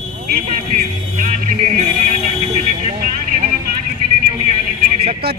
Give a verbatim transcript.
चक्का